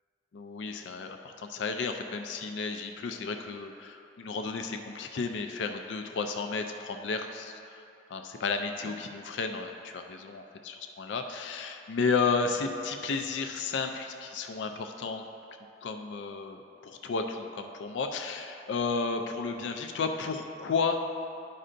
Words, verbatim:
Oui, c'est im important de s'aérer, en fait, même s'il neige, il pleut, c'est vrai qu'une randonnée, c'est compliqué, mais faire deux trois cents mètres, prendre l'air, c enfin, c'est pas la météo qui nous freine, heu, tu as raison, en fait, sur ce point-là. Mais, heu, ces petits plaisirs simples qui sont importants, tout comme, heu, pour toi, tout comme pour moi, heu, pour le bien vivre, toi, pourquoi